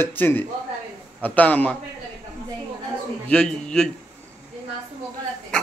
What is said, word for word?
వచ్చింది అత్తానమ్మా